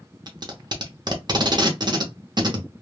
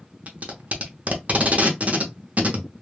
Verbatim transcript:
(no speech)